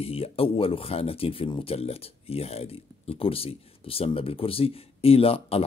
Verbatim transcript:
هي أول خانة في المثلث، هي هذه الكرسي، تسمى بالكرسي إلى